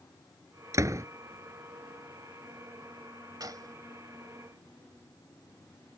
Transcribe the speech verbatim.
(no speech)